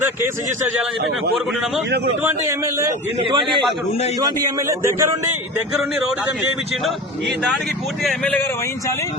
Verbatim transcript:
Case register చేయాలని చెప్పి మేము కోరుకుంటున్నాము. ఇటువంటి ఎమ్మెల్యే ఇటువంటి ఇటువంటి ఎమ్మెల్యే దగ్గరుండి దగ్గరుండి రౌడిజం చేయించిండు. ఈ దాడికి పూర్తిగా ఎమ్మెల్యే గారు వహించాలి.